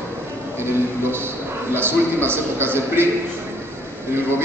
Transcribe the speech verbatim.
En, el, los, en las últimas épocas del P R I, en el gobierno